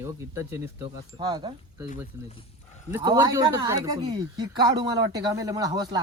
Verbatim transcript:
okay touch आणि stock असं हा का टच बस नाही ती काढू मला वाटते गामेला मला हवस